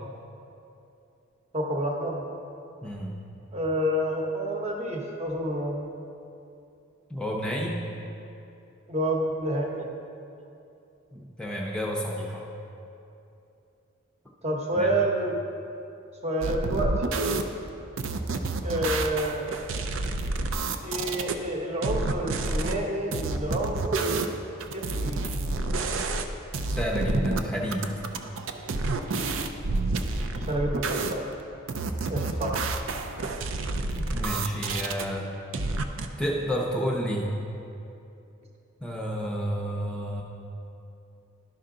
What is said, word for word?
No, por las manos. آه، باريس أظن يعني. جواب نهائي. جواب نهائي. تمام، إجابة صحيحة. طب تمام. سؤال سؤال دلوقتي. آه، إيه العنصر الكيميائي اللي رمزه اف اي؟ سهلة جدا، الحديد. سهل جدا. ماشي صح. ماشي. آه، تقدر تقول لي آه